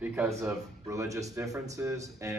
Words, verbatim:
because of religious differences and